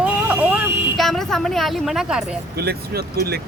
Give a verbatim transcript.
ਉਹ ਉਹ ਕੈਮਰੇ ਸਾਹਮਣੇ ਆਲੀ ਮਨਾ ਕਰ ਰਿਹਾ। ਕੋਈ ਲਿਖ ਕੋਈ ਲਿਖ